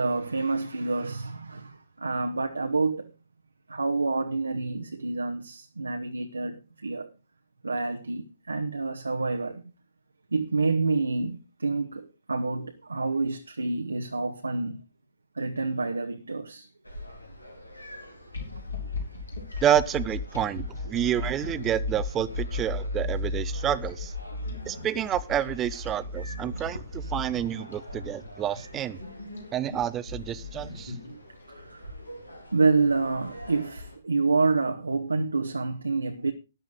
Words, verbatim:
uh, famous figures, uh, but about how ordinary citizens navigated fear, loyalty, and uh, survival. It made me think about how history is often written by the victors. That's a great point. We rarely get the full picture of the everyday struggles. Speaking of everyday struggles, I'm trying to find a new book to get lost in. Any other suggestions? Well, uh, if you are uh, open to something a bit